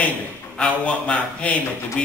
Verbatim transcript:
I want my payment to be